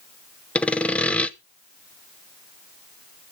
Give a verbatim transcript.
(no speech)